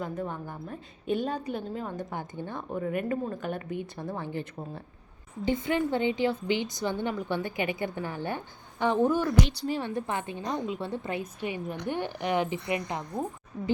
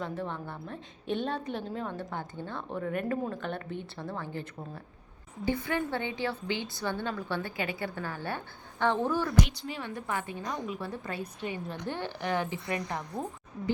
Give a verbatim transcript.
வந்து வாங்காமல் எல்லாத்துலேருந்துமே வந்து பார்த்திங்கன்னா ஒரு ரெண்டு மூணு கலர் பீட்ஸ் வந்து வாங்கி வச்சுக்கோங்க. டிஃப்ரெண்ட் வெரைட்டி ஆஃப் பீட்ஸ் வந்து நம்மளுக்கு வந்து கிடைக்கிறதுனால ஒரு ஒரு பீட்ஸுமே வந்து பார்த்திங்கன்னா உங்களுக்கு வந்து ப்ரைஸ் ரேஞ்ச் வந்து டிஃப்ரெண்ட் ஆகும்.